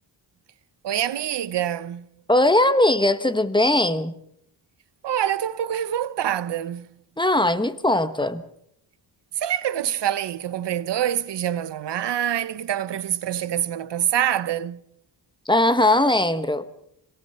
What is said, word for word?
Oi, amiga. Oi, amiga, tudo bem? Olha, eu tô um pouco revoltada. Ai, me conta. Você lembra que eu te falei que eu comprei dois pijamas online, que tava previsto pra chegar semana passada? Aham, lembro.